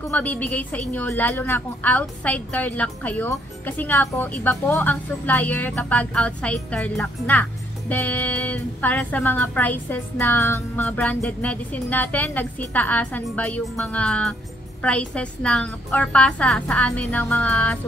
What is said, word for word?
ko mabibigay sa inyo, lalo na kung outside Tarlac kayo. Kasi nga po, iba po ang supplier kapag outside Tarlac na. Then, para sa mga prices ng mga branded medicine natin, nagsitaasan ba yung mga prices ng or pasa sa amin ng mga